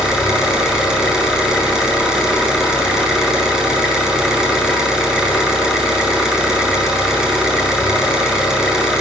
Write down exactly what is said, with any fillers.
(no speech)